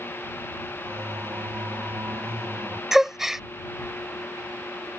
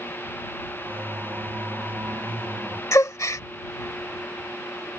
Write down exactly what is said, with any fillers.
(no speech)